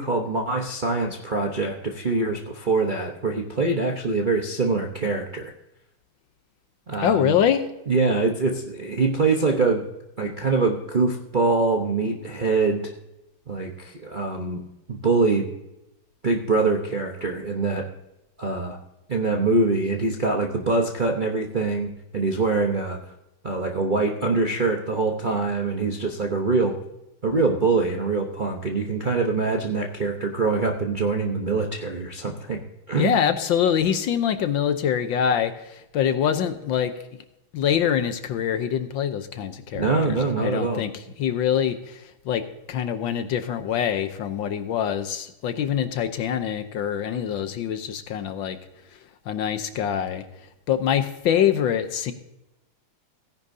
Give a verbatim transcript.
called My Science Project a few years before that, where he played actually a very similar character. Oh, um, really? Yeah, it's it's he plays like a like kind of a goofball meathead like um, bully big brother character in that uh, in that movie, and he's got like the buzz cut and everything, and he's wearing a, a like a white undershirt the whole time, and he's just like a real a real bully and a real punk, and you can kind of imagine that character growing up and joining the military or something. Yeah, absolutely. He seemed like a military guy, but it wasn't like later in his career he didn't play those kinds of characters. No, no, not I don't at all. think he really like kind of went a different way from what he was. Like even in Titanic or any of those, he was just kind of like a nice guy. But my favorite scene